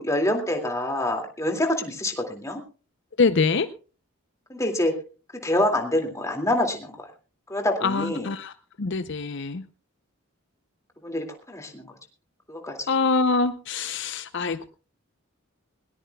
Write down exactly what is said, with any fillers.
연령대가 연세가 좀 있으시거든요. 네네. 근데 이제 그 대화가 안 되는 거예요. 안 나눠지는 거예요. 그러다 아 보니 네네. 그분들이 폭발하시는 거죠. 그것까지. 아 아이고.